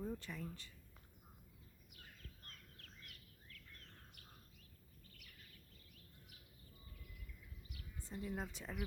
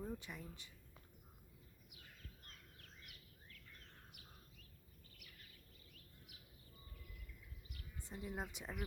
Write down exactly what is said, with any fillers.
will change. Sending love to everybody.